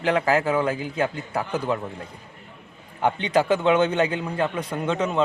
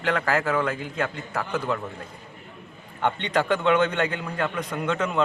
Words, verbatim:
आपल्याला काय करावं लागेल की आपली ताकद वाढवावी लागेल. आपली ताकद वाढवावी लागेल म्हणजे आपलं संघटन वाढ